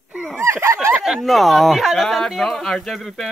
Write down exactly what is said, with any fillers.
No. No. No, Akshaya Tritiya